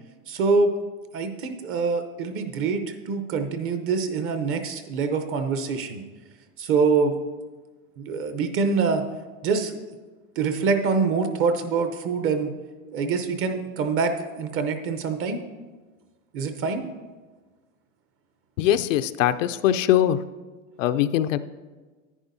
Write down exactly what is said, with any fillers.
So I think uh, it'll be great to continue this in our next leg of conversation. So uh, we can uh, just reflect on more thoughts about food, and I guess we can come back and connect in some time. Is it fine? Yes, yes, that is for sure. Uh, we can con-